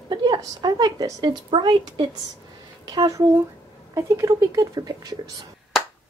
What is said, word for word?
But yes, I like this. It's bright, it's casual. I think it'll be good for pictures.